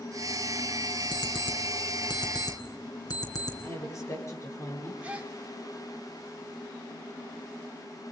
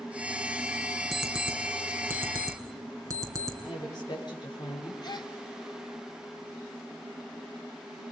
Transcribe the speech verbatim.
I have expected to find you.